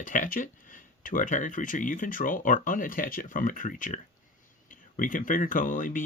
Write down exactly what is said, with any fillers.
attach it to a target creature you control or unattach it from a creature. Reconfigure can only be